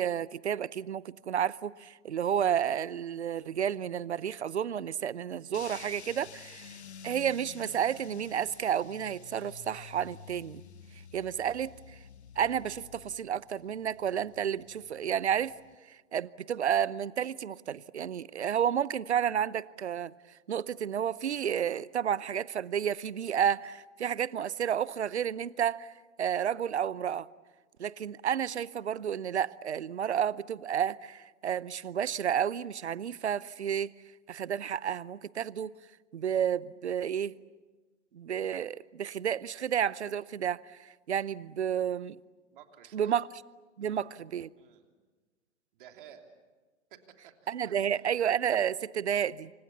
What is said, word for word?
كتاب أكيد ممكن تكون عارفه، اللي هو الرجال من المريخ أظن والنساء من الزهرة، حاجة كده. هي مش مسألة إن مين أذكى أو مين هيتصرف صح عن التاني، هي مسألة أنا بشوف تفاصيل أكتر منك ولا أنت اللي بتشوف، يعني عارف، بتبقى منتاليتي مختلفة. يعني هو ممكن فعلا عندك نقطة إن هو في طبعا حاجات فردية، في بيئة، في حاجات مؤثرة أخرى غير إن أنت رجل أو امرأة. لكن أنا شايفة برضو إن لا، المرأة بتبقى مش مباشرة قوي، مش عنيفة في أخدان حقها، ممكن تاخده ب... بإيه ب... بخداع، مش خداع، مش عايزة أقول خداع، يعني ب... بمكر بمكر ب... دهاء. أنا دهاء، أيوة أنا ست دهاء دي.